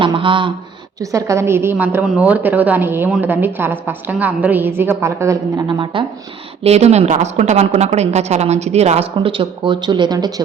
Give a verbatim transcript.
నమః. చూసారు కదండి, ఇది మంత్రం నోరు తిరగదు అని ఏముండదండి, చాలా స్పష్టంగా అందరూ ఈజీగా పలకగలిగింది అన్నమాట. లేదు మేము రాసుకుంటాం అనుకున్నా కూడా ఇంకా చాలా మంచిది, రాసుకుంటూ చెప్పుకోవచ్చు, లేదంటే